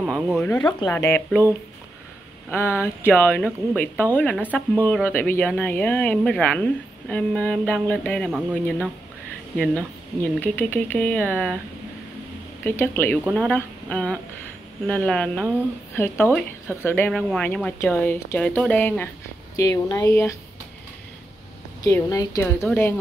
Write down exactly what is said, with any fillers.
mọi người, nó rất là đẹp luôn. À, trời nó cũng bị tối là nó sắp mưa rồi. Tại vì giờ này á, em mới rảnh, em, em đăng lên đây nè mọi người, nhìn không? Nhìn không? Nhìn cái cái cái cái cái, cái chất liệu của nó đó. À, nên là nó hơi tối. Thật sự đem ra ngoài nhưng mà trời trời tối đen à. Chiều nay chiều nay trời tối đen